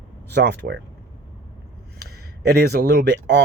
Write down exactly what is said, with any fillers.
software. It is a little bit off.